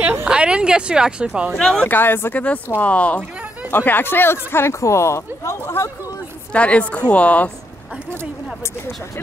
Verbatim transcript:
I didn't get you actually following no. Guys, look at this wall. Okay, actually it looks kind of cool. How, how cool is this wall? That is cool. I think they even have like the construction.